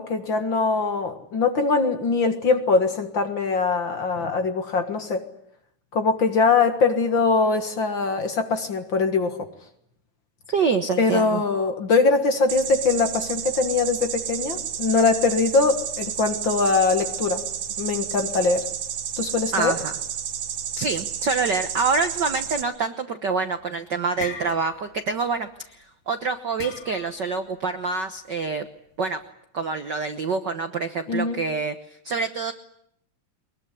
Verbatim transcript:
que ya no, no tengo ni el tiempo de sentarme a, a- a dibujar, no sé, como que ya he perdido esa, esa pasión por el dibujo. Sí, se entiende. Pero doy gracias a Dios de que la pasión que tenía desde pequeña no la he perdido en cuanto a lectura. Me encanta leer. ¿Tú sueles leer? Ajá. Sí, suelo leer. Ahora últimamente no tanto porque, bueno, con el tema del trabajo y que tengo, bueno, otros hobbies que los suelo ocupar más, eh, bueno, como lo del dibujo, ¿no? Por ejemplo, Ujú. que sobre todo